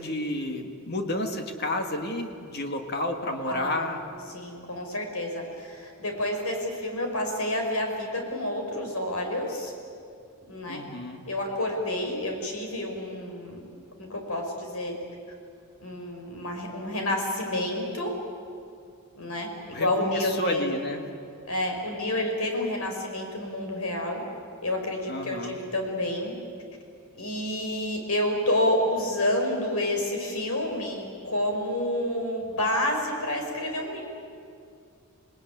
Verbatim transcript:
de mudança de casa ali, de local para morar. Ah, sim, com certeza. Depois desse filme eu passei a ver a vida com outros olhos, né? Uhum. Eu acordei, eu tive um, como que eu posso dizer, um, uma, um renascimento, né? Igual o Neo ali, né? É, o Neo, ele teve um renascimento no mundo real, eu acredito uhum. que eu tive também, e eu tô usando esse filme como base para escrever um livro.